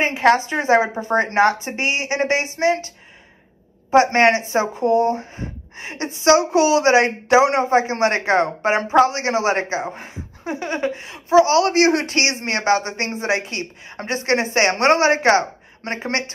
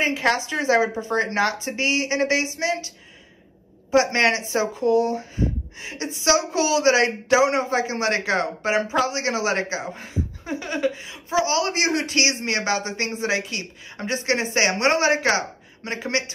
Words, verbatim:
In casters, I would prefer it not to be in a basement, but man, it's so cool. It's so cool that I don't know if I can let it go, but I'm probably going to let it go. For all of you who tease me about the things that I keep, I'm just going to say I'm going to let it go. I'm going to commit to